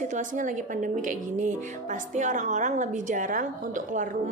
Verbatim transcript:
situasinya lagi pandemi kayak gini, pasti orang-orang lebih jarang untuk keluar rumah